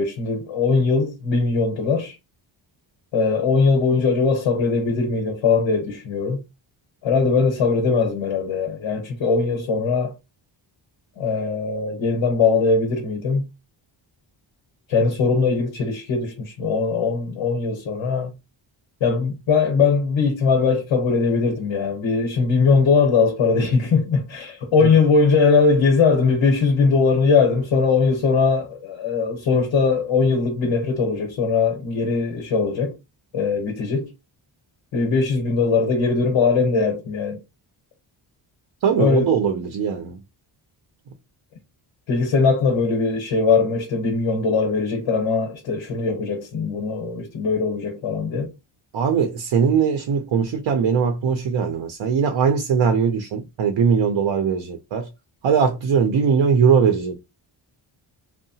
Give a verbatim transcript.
Şimdi on yıl bir milyon dolar. on yıl boyunca acaba sabredebilir miydim falan diye düşünüyorum. Herhalde ben de sabredemezdim herhalde ya. Yani çünkü on yıl sonra e, yeniden bağlayabilir miydim? Kendi sorumla ilgili çelişkiye düşmüştüm. on yıl sonra. Ya ben, ben bir ihtimal belki kabul edebilirdim yani. Bir, şimdi bir milyon dolar da az para değil. on yıl boyunca herhalde gezerdim. Bir beş yüz bin dolarını yerdim. Sonra on yıl sonra e, sonuçta on yıllık bir nefret olacak. Sonra geri şey olacak. e, bitecek. Bir beş yüz bin dolar da geri dönüp alemle yerdim yani. Tabii o Öyle. da olabilir yani. Peki senin aklında böyle bir şey var mı? İşte bir milyon dolar verecekler ama işte şunu yapacaksın, bunu işte böyle olacak falan diye. Abi seninle şimdi konuşurken benim aklıma şu geldi mesela. Yine aynı senaryoyu düşün. Hani bir milyon dolar verecekler. Hadi arttırıyorum, bir milyon euro verecek.